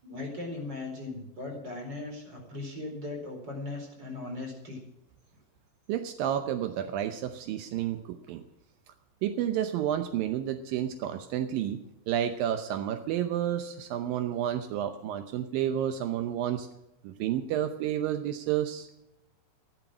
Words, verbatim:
I can imagine, but diners appreciate that openness and honesty. Let's talk about the rise of seasoning cooking. People just want menu that change constantly, like uh, summer flavors. Someone wants uh, monsoon flavors. Someone wants winter flavors dishes.